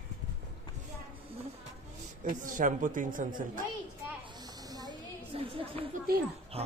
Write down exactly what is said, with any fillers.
इस शैम्पू तीन Sunsilk shampoo तीन। हाँ।